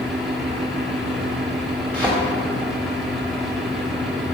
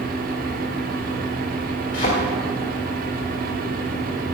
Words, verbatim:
(no speech)